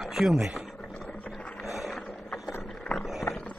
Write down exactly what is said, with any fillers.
Fiume.